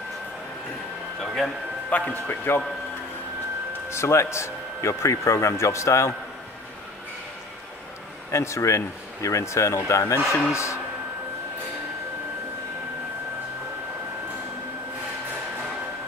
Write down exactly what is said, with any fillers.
So again, back into Quick Job, select your pre-programmed job style, enter in your internal dimensions,